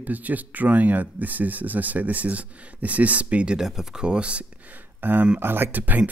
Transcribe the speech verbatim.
It's just drying out. This is, as I say, this is this is speeded up, of course. Um, I like to paint